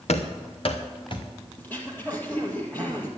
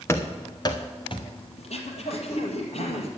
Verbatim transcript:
(no speech)